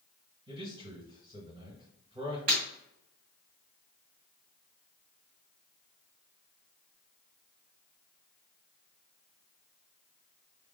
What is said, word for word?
"It is truth," said the knight, "for I..."